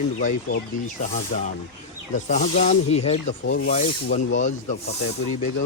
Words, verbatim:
wife of the Shahjahan. The Shahjahan, he had the four wives. One was the Fatehpuri Begum.